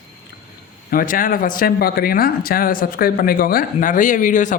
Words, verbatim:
நம்ம சேனலை first time பார்க்குறீங்கன்னா சேனலை சப்ஸ்கிரைப் பண்ணிக்கோங்க. நிறைய வீடியோஸ்